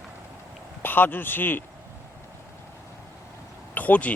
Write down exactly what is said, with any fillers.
파주시 토지